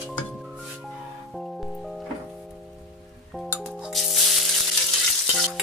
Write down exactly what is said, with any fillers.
(no speech)